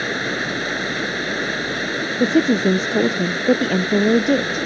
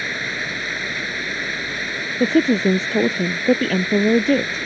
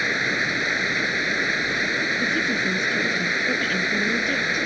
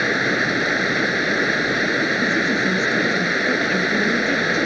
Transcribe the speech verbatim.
The citizens told him what the emperor did.